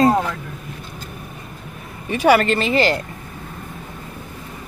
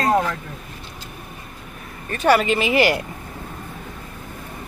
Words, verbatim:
You trying to get me hit?